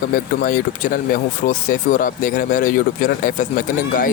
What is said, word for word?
Welcome back to my YouTube channel. मैं हूं फिरोज सैफी और आप देख रहे हैं मेरे YouTube channel F S mechanic. Guys